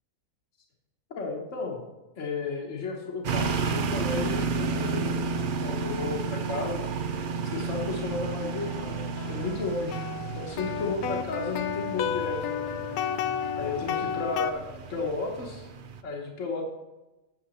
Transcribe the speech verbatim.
Ah, então, é, eu já fui, eu passei por colégio assim, quando eu vou para casa. Você sabe que eu sou moro mais em, é muito longe. Então, sempre que eu vou para casa, não tem voo direto, né? Aí eu tenho que ir para Pelotas, aí de Pelotas.